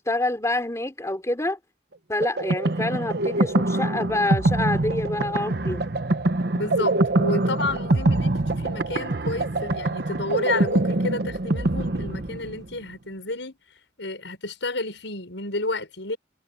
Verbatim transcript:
اشتغل بقى هناك او كده، فلا يعني فعلا هبتدي اشوف شقة بقى، شقة عادية بقى اقعد فيها. بالظبط. وطبعا مهم ان انت تشوفي مكان كويس، يعني تدوري على جوجل كده تاخدي منهم المكان اللي انت هتنزلي آه، هتشتغلي فيه من دلوقتي. ليه؟